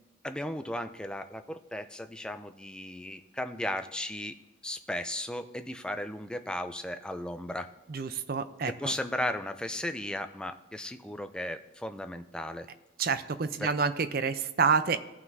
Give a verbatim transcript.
Abbiamo avuto anche la l'accortezza, diciamo, di cambiarci spesso e di fare lunghe pause all'ombra, Giusto, che può ecco. sembrare una fesseria, ma ti assicuro che è fondamentale. Eh, certo, considerando Per anche che era estate